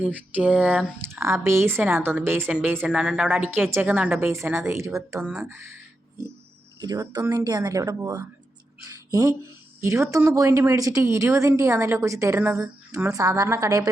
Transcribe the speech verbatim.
Gift ആ ബേസിനാന്ന് തോന്നുന്നു, ബേസൻ ബേസൻ എന്നാണ് അവിടെ അടുക്കി വെച്ചേക്കുന്നുണ്ട് ബേസൻ. അത് ഇരുപത്തൊന്ന് ഇരുപത്തൊന്നിൻ്റെ ആണല്ലോ ഇവിടെ പോവാ. ഏ ഇരുപത്തൊന്ന് പോയിൻറ്റ് മേടിച്ചിട്ട് ഇരുപതിൻ്റെ ആണല്ലോ കൊച്ചു തരുന്നത്. നമ്മൾ സാധാരണ കടയിൽ പോയി